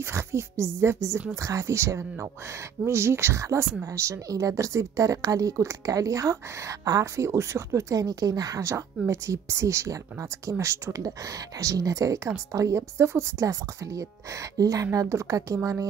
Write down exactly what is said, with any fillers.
خفيف بزاف بزاف، ما تخافيش منه، ما يجيكش خلاص معجن. الا درتي بالطريقه اللي قلت لك عليها عارفي. وسورتو ثاني كاينه حاجه ما تيبسيش يا البنات، كيما شفتوا العجينه تاعي كانت طريه بزاف وتتلاصق في اليد. لهنا دركا كيما